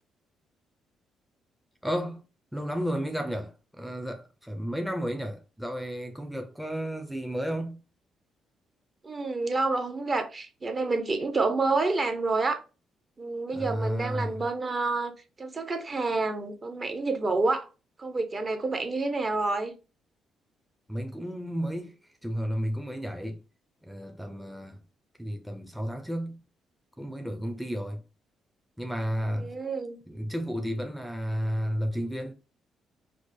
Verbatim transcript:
Ơ, lâu lắm rồi mới gặp nhở? Ờ, dạ, phải mấy năm rồi ấy nhở? Dạo này công việc có gì mới không? Ừ, lâu rồi không gặp. Dạo này mình chuyển chỗ mới làm rồi á. Ừ, bây giờ mình đang làm À, bên ờ, chăm sóc khách hàng, bên mảng dịch vụ á. Công việc dạo này của bạn như thế nào rồi? mình cũng mới, trùng hợp là mình cũng mới nhảy ờ, tầm ờ, cái gì tầm sáu tháng trước, cũng mới đổi công ty rồi. Nhưng mà Ừ. chức vụ thì vẫn là lập trình viên.